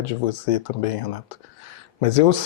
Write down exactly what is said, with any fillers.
de você também, Renato. Mas eu